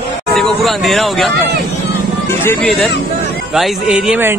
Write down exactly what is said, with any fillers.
देखो पूरा अंधेरा हो गया, डीजे भी इधर गाइस एरिया में